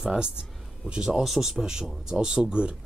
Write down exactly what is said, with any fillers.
fast, which is also special. It's also good.